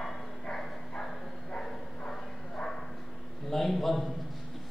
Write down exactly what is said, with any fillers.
Line one.